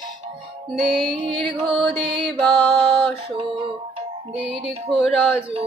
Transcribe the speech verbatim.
দীর্ঘ দিবস দীর্ঘ রজনী